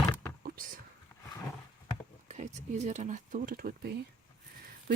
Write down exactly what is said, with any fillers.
Oops. Okay, it's easier than I thought it would be.